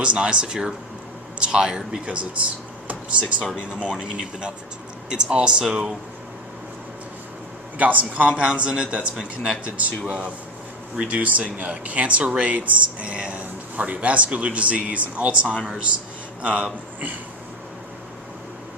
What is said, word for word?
It was nice if you're tired because it's six thirty in the morning and you've been up for two. It's also got some compounds in it that's been connected to uh, reducing uh, cancer rates and cardiovascular disease and Alzheimer's. Uh,